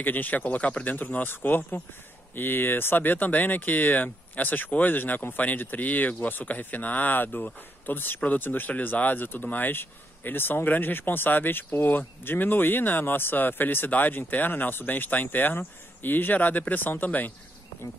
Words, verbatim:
que a gente quer colocar para dentro do nosso corpo e saber também, né, que essas coisas, né, como farinha de trigo, açúcar refinado, todos esses produtos industrializados e tudo mais, eles são grandes responsáveis por diminuir, né, a nossa felicidade interna, né, nosso bem-estar interno e gerar depressão também.